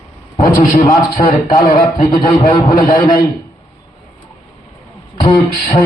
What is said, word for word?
পঁচিশে মার্চের কালো রাত্রিকে যেইভাবে ভুলে যায় নাই, ঠিক সেই